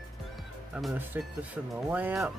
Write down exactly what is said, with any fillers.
I'm going to stick this in the lamp.